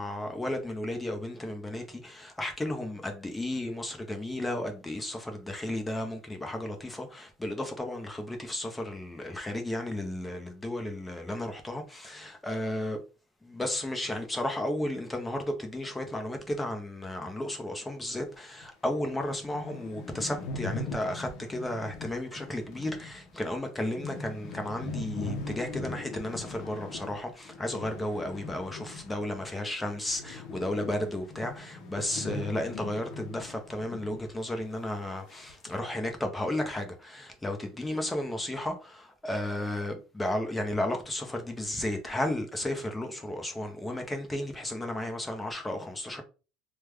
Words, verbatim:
ولد من ولادي او بنت من بناتي، احكي لهم قد ايه مصر جميله وقد ايه السفر الداخلي ده ممكن يبقى حاجه لطيفه، بالاضافه طبعا لخبرتي في السفر ال- الخارجي يعني لل- للدول اللي انا رحتها. آه، بس مش يعني بصراحه، اول انت النهارده بتديني شويه معلومات كده عن عن الاقصر واسوان بالذات، اول مره اسمعهم، واكتسبت يعني انت اخدت كده اهتمامي بشكل كبير. يمكن اول ما اتكلمنا كان كان عندي اتجاه كده ناحيه ان انا اسافر بره بصراحه، عايز اغير جو قوي بقى واشوف دوله ما فيهاش شمس ودوله برد وبتاع. بس آه، لا، انت غيرت الدفه تماما لوجهه نظري ان انا اروح هناك. طب هقول لك حاجه، لو تديني مثلا نصيحه آه بعل... يعني لعلاقة السفر دي بالذات، هل أسافر الأقصر وأسوان ومكان تاني بحيث إن أنا معايا مثلا عشرة أو خمستاشر